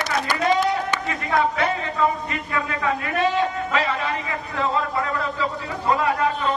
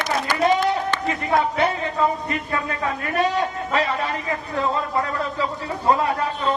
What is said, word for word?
का निर्णय, किसी का बैंक अकाउंट सीज करने का निर्णय, भाई अदानी के और बड़े बड़े उद्योगपति को सोलह हजार करोड़